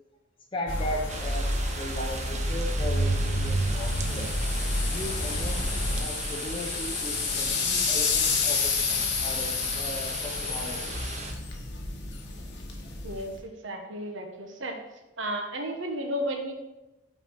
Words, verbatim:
Standards and provide secure service of today. Use awareness and stability is the key element of our Yes, exactly like you said. Uh, and even, you know, when we